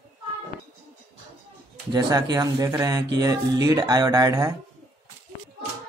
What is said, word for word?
जैसा कि हम देख रहे हैं कि ये लीड आयोडाइड है।